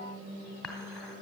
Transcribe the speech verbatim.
(no speech)